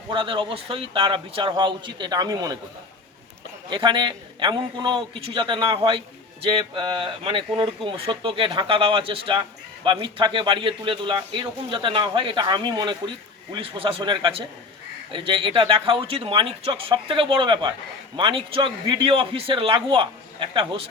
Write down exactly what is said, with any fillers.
অপরাধের অবশ্যই তার বিচার হওয়া উচিত, এটা আমি মনে করি। এখানে এমন কোনো কিছু যাতে না হয় যে মানে কোনো রকম সত্যকে ঢাকা দেওয়ার চেষ্টা বা মিথ্যাকে বাড়িয়ে তুলে তোলা, এইরকম যাতে না হয়, এটা আমি মনে করি পুলিশ প্রশাসনের কাছে যে এটা দেখা উচিত। মানিকচক সবথেকে বড় ব্যাপার, মানিকচক বিডিও অফিসের লাগোয়া একটা হোস্টেল।